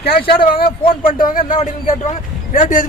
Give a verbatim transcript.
கேஷோட வாங்க, ஃபோன் பண்ணிட்டு வாங்க, என்ன வண்டின்னு கேட்டு வாங்க. ரேட்டு